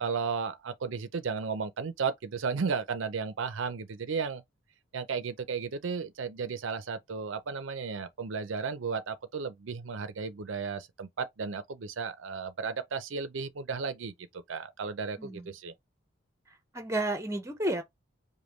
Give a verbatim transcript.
Kalau aku di situ jangan ngomong kencot gitu, soalnya nggak akan ada yang paham gitu. Jadi yang yang kayak gitu kayak gitu tuh ca jadi salah satu, apa namanya ya, pembelajaran buat aku tuh lebih menghargai budaya setempat dan aku bisa, eee, beradaptasi lebih mudah lagi gitu, Kak. Kalau dari aku gitu Mhm. sih. Agak ini juga ya